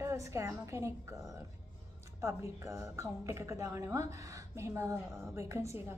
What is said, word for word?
ස්කෑමර් කෙනෙක් public account එකක දානවා මෙහෙම vacancy එකක්